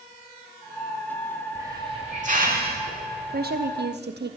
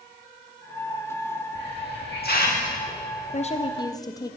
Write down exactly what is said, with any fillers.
Pressure reduces the